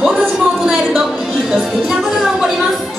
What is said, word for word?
今年も行えると生き生きと素敵なことが起こります。